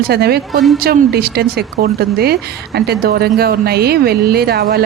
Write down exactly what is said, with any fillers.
అనేవి కొంచెం డిస్టెన్స్ ఎక్కువ ఉంటుంది, అంటే దూరంగా ఉన్నాయి, వెళ్ళి రావాలి